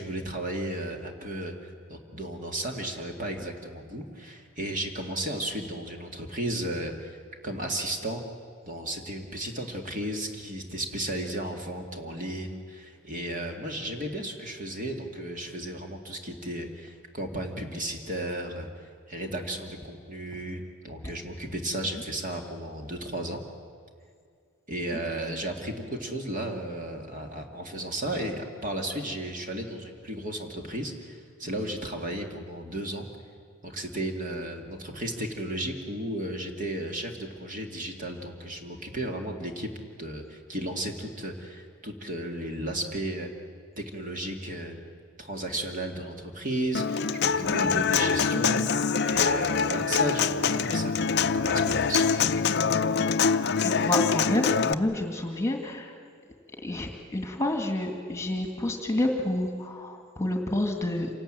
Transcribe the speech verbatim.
Je voulais travailler euh, un peu dans, dans, dans ça, mais je savais pas exactement où. Et j'ai commencé ensuite dans une entreprise euh, comme assistant. Dans- C'était une petite entreprise qui était spécialisée en vente en ligne. Et euh, moi, j'aimais bien ce que je faisais. Donc, euh, je faisais vraiment tout ce qui était campagne publicitaire, euh, rédaction de contenu. Donc, euh, je m'occupais de ça. J'ai fait ça pendant deux trois ans. Et euh, j'ai appris beaucoup de choses là euh, à- à- en faisant ça. Et par la suite, j'ai, je suis allé dans une plus grosse entreprise. C'est là où j'ai travaillé pendant deux ans. Donc c'était une, euh, une entreprise technologique où euh, j'étais euh, chef de projet digital. Donc je m'occupais vraiment de l'équipe de- qui lançait tout, euh, tout le- l'aspect euh, technologique euh, transactionnel de l'entreprise. Je m'occupais un peu de la gestion. Et euh, voilà, ça, je- c'est un peu mon mon expérience. Moi, moi-même, moi-même, je me souviens, une fois, je- j'ai postulé pour, pour le poste de